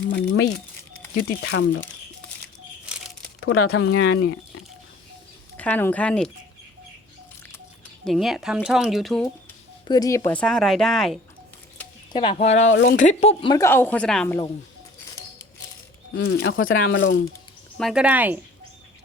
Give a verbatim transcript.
มันไม่ยุติธรรมหรอกพวกเราทำงานเนี่ยค่าหนงค่าเน็ตอย่างเงี้ยทำช่อง YouTube เพื่อที่จะเปิดสร้างรายได้ใช่ป่ะพอเราลงคลิปปุ๊บมันก็เอาโฆษณามาลงอืมเอาโฆษณามาลงมันก็ได้